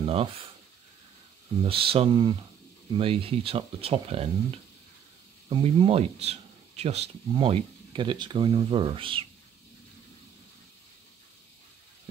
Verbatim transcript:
enough, and the sun may heat up the top end, and we might, just might, get it to go in reverse.